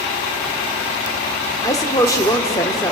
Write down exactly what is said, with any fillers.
I suppose she won't set us up